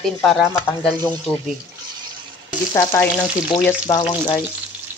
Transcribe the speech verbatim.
para matanggal yung tubig. Gisa tayo ng sibuyas bawang guys.